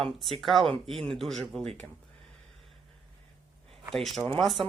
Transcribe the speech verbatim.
цікавим і не дуже великим. Та й шаурма сама